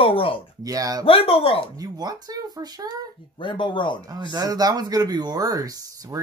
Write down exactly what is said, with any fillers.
Rainbow Road. Yeah. Rainbow Road. You want to, for sure? Rainbow Road. Oh, that, that one's going to be worse. We're